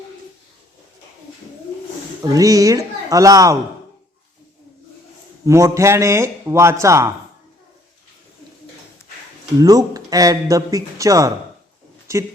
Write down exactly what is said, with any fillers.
Read aloud. मोठ्याने वाचा. Look at the picture.